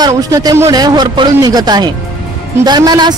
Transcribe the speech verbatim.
उष्णतेमुळे होरपळून निघत आहे. दरम्यान